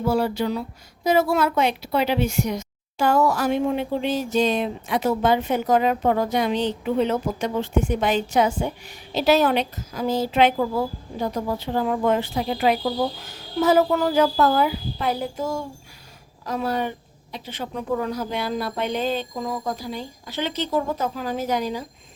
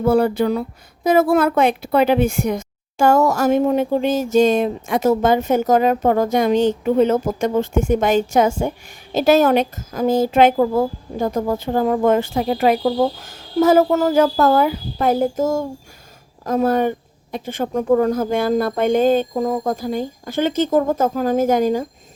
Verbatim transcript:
বলার জন্য। তো এরকম আর কয়েকটা কয়টা বিসিএস, তাও আমি মনে করি যে এতবার ফেল করার পরও যে আমি একটু হলেও পড়তে বসতেছি বা ইচ্ছা আছে, এটাই অনেক। আমি ট্রাই করব, যত বছর আমার বয়স থাকে ট্রাই করব ভালো কোনো জব পাওয়ার। পাইলে তো আমার একটা স্বপ্ন পূরণ হবে, আর না পাইলে কোনো কথা নেই। আসলে কি করব তখন আমি জানি না।